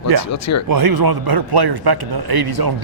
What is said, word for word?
Let's, yeah. let's hear it. Well, he was one of the better players back in the eighties on